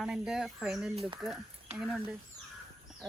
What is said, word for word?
ആണ് എൻ്റെ final look. എങ്ങനെയുണ്ട്?